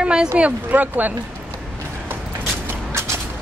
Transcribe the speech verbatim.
Reminds me of Brooklyn.